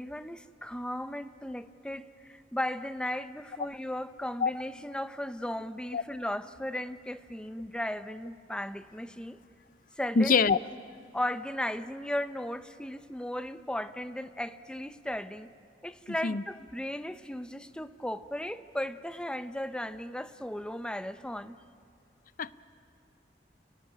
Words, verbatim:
Everyone is calm and collected by the night before you, a combination of a zombie philosopher and caffeine driven panic machine. Yes. Suddenly, organizing your notes feels more important than actually studying. It's like the brain refuses to cooperate, but the hands are running a solo marathon.